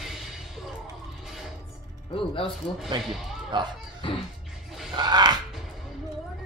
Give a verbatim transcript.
Ooh, that was cool. Thank you. Ah. Ah!